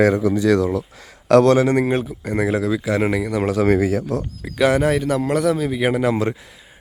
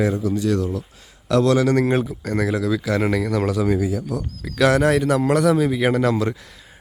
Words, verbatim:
അങ്ങനെയൊക്കെ ഒന്ന് ചെയ്തോളൂ. അതുപോലെ തന്നെ നിങ്ങൾക്കും എന്തെങ്കിലുമൊക്കെ വിൽക്കാനുണ്ടെങ്കിൽ നമ്മളെ സമീപിക്കാം. അപ്പോൾ വിൽക്കാനായിട്ട് നമ്മളെ സമീപിക്കേണ്ട നമ്പർ